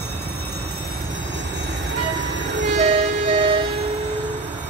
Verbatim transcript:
(no speech)